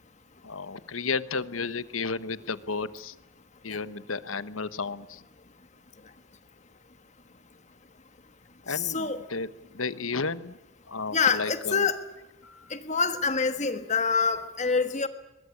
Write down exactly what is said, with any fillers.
uh, create the music even with the birds, even with the animal sounds, Right. and So they they even uh, yeah, like it's uh, a it was amazing the energy